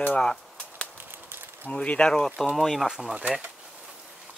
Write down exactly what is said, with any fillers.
これは無理だろうと思いますので、